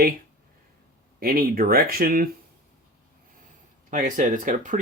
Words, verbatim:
any direction. Like I said, it's got a pretty